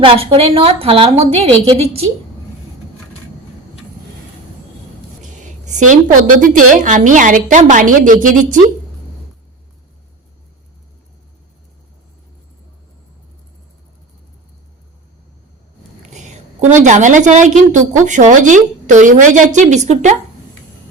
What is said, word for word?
Brush করে নেওয়া থালার মধ্যে রেখে দিচ্ছি। সেম পদ্ধতিতে আমি আরেকটা বানিয়ে দেখিয়ে দিচ্ছি। কোনো ঝামেলা ছাড়াই কিন্তু খুব সহজেই তৈরি হয়ে যাচ্ছে বিস্কুটটা।